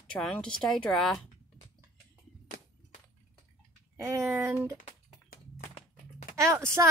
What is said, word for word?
trying to stay dry. And outside